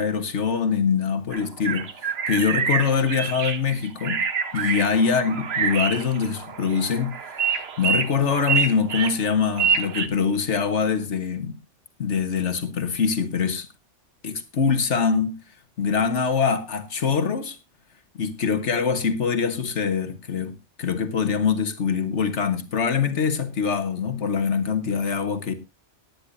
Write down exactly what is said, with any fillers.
erosiones ni nada por el estilo. Pero yo recuerdo haber viajado en México y hay al- lugares donde se producen, no recuerdo ahora mismo cómo se llama lo que produce agua desde, desde la superficie, pero es, expulsan gran agua a chorros y creo que algo así podría suceder, creo. Creo que podríamos descubrir volcanes, probablemente desactivados, ¿no? Por la gran cantidad de agua que hay.